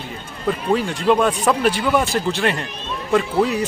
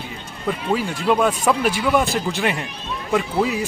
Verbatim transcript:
पर कोई नजीबाबाद, सब नजीबाबाद से गुजरे हैं, पर कोई